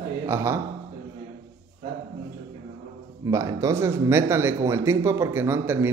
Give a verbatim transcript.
Ajá. Va, entonces métanle con el tiempo porque no han terminado.